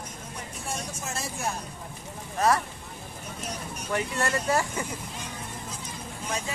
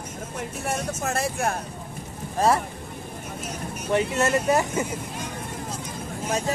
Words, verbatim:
पलटी झालं तर पडायचा. हा पलटी झालं तर मजा.